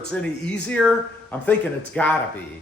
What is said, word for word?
it's any easier? I'm thinking it's gotta be.